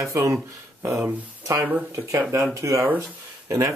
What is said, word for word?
iPhone um, timer to count down two hours, and after